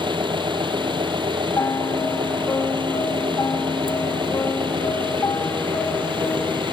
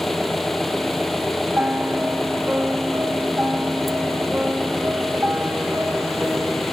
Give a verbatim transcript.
(no speech)